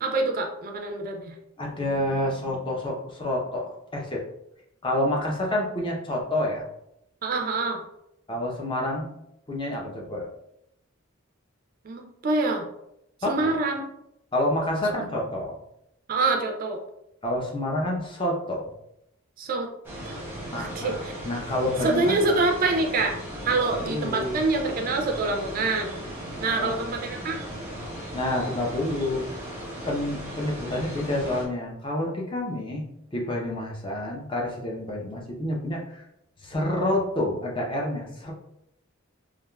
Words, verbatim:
Apa itu Kak, makanan beratnya? Ada soto, so, seroto, eh shit. Kalau Makassar kan punya coto ya. Ah, ah, ah. Kalau Semarang punyanya apa coba? Apa ya? Soto. Semarang. Kalau Makassar kan coto. Ah, coto. Kalau Semarang kan soto. So, Nah, oke. nah kalau tadi Sotonya kan soto apa ini Kak? Kalau di tempat kan ini. yang terkenal soto Lamongan. Nah, kalau tempatnya Kakak? Nah, kita dulu. Pen, penyebutannya beda soalnya. Kalau di kami di Banyumasan, Karesiden Banyumas itu nyebutnya seroto, ada R-nya. Ser-